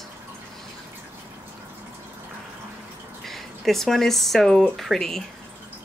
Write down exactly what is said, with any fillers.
This one is so pretty.